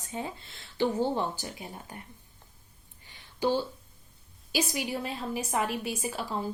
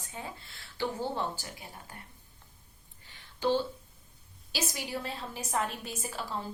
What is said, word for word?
है तो वो वाउचर कहलाता है। तो इस वीडियो में हमने सारी बेसिक अकाउंट